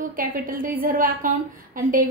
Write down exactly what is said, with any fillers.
capital reserve account ante